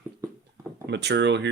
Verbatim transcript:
material here.